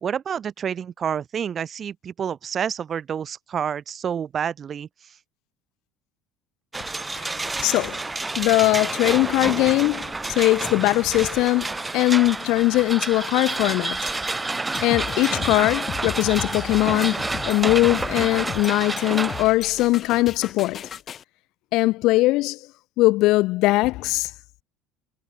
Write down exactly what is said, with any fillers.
What about the trading card thing? I see people obsess over those cards so badly. So, the trading card game takes the battle system and turns it into a card format. And each card represents a Pokemon, a move, and an item or some kind of support. And players will build decks